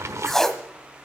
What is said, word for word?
(no speech)